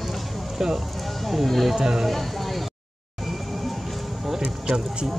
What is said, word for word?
ก็มีทางติดจำที่